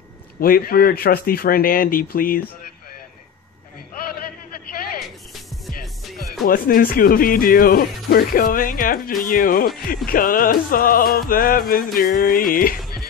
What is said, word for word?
Wait for your trusty friend Andy, please. Oh, this is a church! What's new, Scooby-Doo? We're coming after you. Gonna solve that mystery.